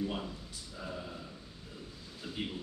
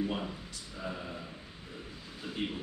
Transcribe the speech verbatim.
We want uh, the people